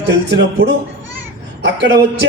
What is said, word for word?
తెలిసినప్పుడు అక్కడ వచ్చే